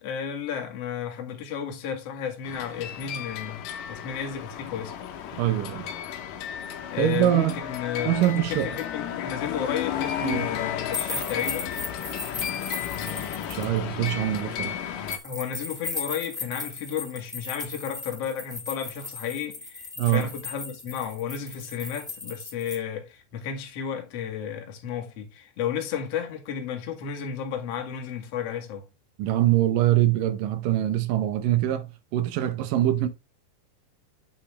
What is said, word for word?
آه لا ما حبيتوش قوي، بس هي بصراحة ياسمين ع- ياسمين آه، ياسمين عز كانت فيه كويسة. ايوه. طيب آه بقى، ممكن آه مثلا في ممكن في الشقة. فيلم ممكن نازل قريب اسمه آه، دشاش تقريبا. مش عارف مش عنه ده بصراحة. هو نازل له فيلم قريب، كان عامل فيه دور مش مش عامل فيه كاركتر بقى، لكن طالع بشخص حقيقي. فانا اه. كنت حابب اسمعه، هو نزل في السينمات بس آه، ما كانش فيه وقت آه، اسمعه فيه. لو لسه متاح ممكن نبقى نشوف وننزل نظبط ميعاد وننزل نتفرج عليه سوا. يا عم والله يا ريت بجد، حتى نسمع مع بعضينا كده، وانت شكلك اصلا مدمن